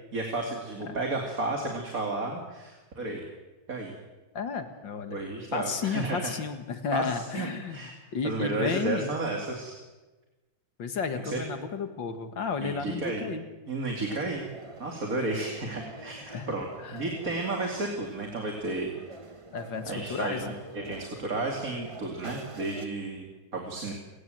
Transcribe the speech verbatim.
E é fácil, tipo, pega fácil, é bom de falar. Adorei. Aí. É, olha, Foi tá. facinho, facinho. Facinho. E, As e melhores ideias são bem. essas. Pois é, já Tem que tô vendo na ser. boca do povo. Ah, olhei lá no Indica Indica aí. aí. E não indica aí. Nossa, adorei. Pronto. De tema vai ser tudo, né? Então vai ter. Eventos A gente traz, culturais, né? né? Eventos culturais, tem tudo, né? Desde algo sim-